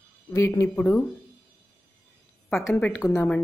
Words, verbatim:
వీటిని ఇప్పుడు పక్కన పెట్టుకుందామండి.